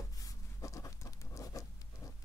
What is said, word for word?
(no speech)